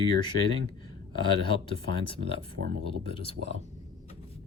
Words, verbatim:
your shading uh, to help define some of that form a little bit as well.